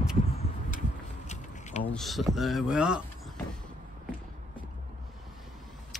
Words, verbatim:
I'll sit, there we are.